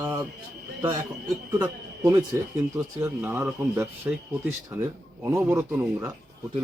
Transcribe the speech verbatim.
এখন একটুটা কমেছে, কিন্তু হচ্ছে নানা রকম ব্যবসায়িক প্রতিষ্ঠানের অনবরত নোংরা, হোটেল